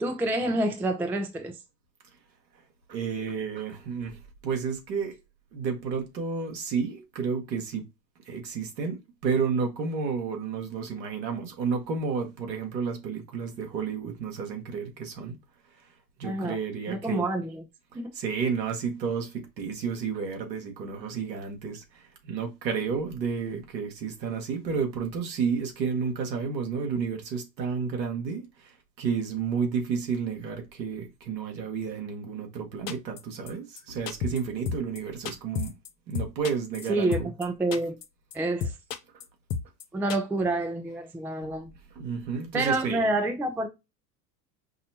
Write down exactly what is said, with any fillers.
¿Tú crees en los extraterrestres? Eh, pues es que de pronto sí, creo que sí existen, pero no como nos los imaginamos, o no como, por ejemplo, las películas de Hollywood nos hacen creer que son. Yo Ajá, creería no como que aliens. sí, no así todos ficticios y verdes y con ojos gigantes. No creo de que existan así, pero de pronto sí, es que nunca sabemos, ¿no? El universo es tan grande que es muy difícil negar que, que no haya vida en ningún otro planeta, ¿tú sabes? O sea, es que es infinito el universo, es como, no puedes negar Sí, es algo. bastante, es una locura el universo, la verdad. Ujú, Entonces, Pero me sí. da risa por-